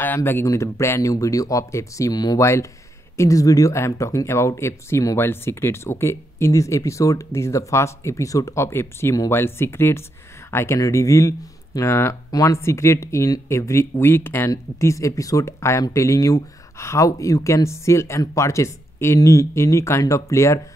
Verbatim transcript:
I am back with a brand new video of F C Mobile. In this video I am talking about F C Mobile secrets. Okay, in this episode, this is the first episode of F C Mobile secrets. I can reveal uh, one secret in every week, and this episode I am telling you how you can sell and purchase any any kind of player